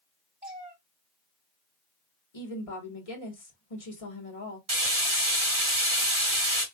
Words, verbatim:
Even Bobby McGinnis, when she saw him at all.